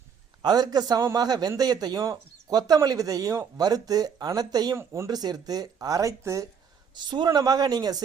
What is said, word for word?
அதற்கு சமமாக வெந்தயத்தையும் கொத்தமல்லி விதையும் வறுத்து அனைத்தையும் ஒன்று சேர்த்து அரைத்து சூரணமாக நீங்கள்